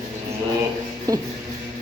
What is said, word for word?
(no speech)